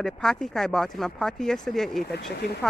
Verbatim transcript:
The patty, I bought him a patty yesterday, I ate a chicken patty.